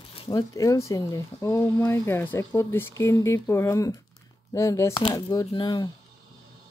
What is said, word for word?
What else in there? Oh my gosh, I put this candy for him. No, that's not good now.